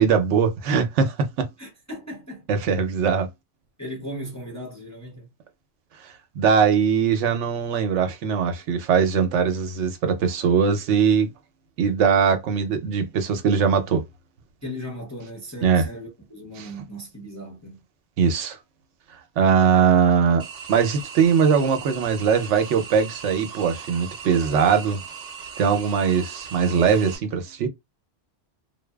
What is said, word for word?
Vida boa. É, é bizarro. Ele come os convidados, geralmente? Daí já não lembro, acho que não. Acho que ele faz jantares às vezes para pessoas e, e dá comida de pessoas que ele já matou. Que ele já matou, né? Serve, É, serve os humanos, né? Nossa, que bizarro, cara. isso. Ah, mas se tu tem mais alguma coisa mais leve, vai que eu pego isso aí, pô, achei muito pesado. Tem algo mais, mais leve assim pra assistir?